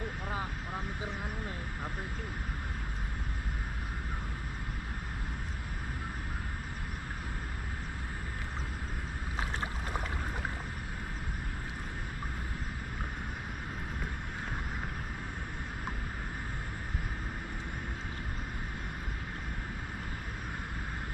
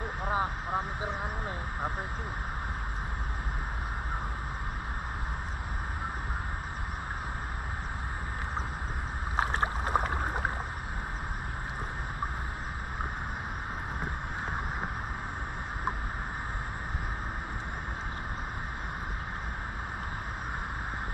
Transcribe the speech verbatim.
Ora ora mikir nganu nih, H P iki.